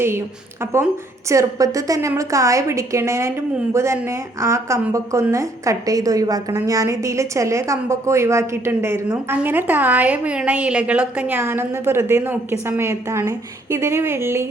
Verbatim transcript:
ചെയ്യും. അപ്പം ചെറുപ്പത്തിൽ തന്നെ നമ്മൾ കായ പിടിക്കുന്നതിന് മുമ്പ് തന്നെ ആ കമ്പൊക്കെ ഒന്ന് കട്ട് ചെയ്ത് ഒഴിവാക്കണം. ഞാൻ ഇതിൽ ചില കമ്പൊക്കെ ഒഴിവാക്കിയിട്ടുണ്ടായിരുന്നു. അങ്ങനെ താഴെ വീണ ഇലകളൊക്കെ ഞാനൊന്ന് വെറുതെ നോക്കിയ സമയത്താണ് ഇതിൽ വെള്ളി